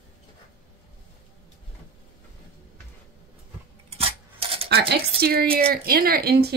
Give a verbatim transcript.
Our exterior and our interior